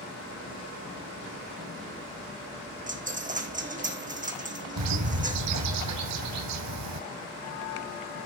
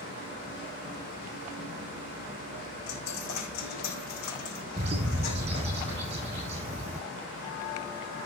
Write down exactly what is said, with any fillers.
(no speech)